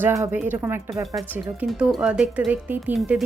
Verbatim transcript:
যা হবে এরকম একটা ব্যাপার ছিল। কিন্তু দেখতে দেখতেই তিনটে